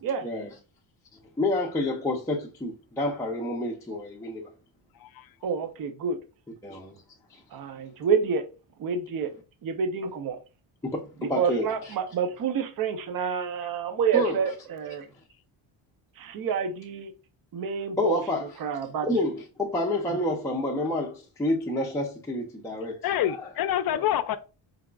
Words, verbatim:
Yeah. Yes. Me uncle your cost thirty-two. Dan Paremo mate or a winner. Oh, okay, good. Um, uh, wait there, wait there. You be doing come on. Because now, my police friends now, we have C I D main. Oh, but oh, Pame family of my memo straight to National Security Direct. Hey, and as I go up.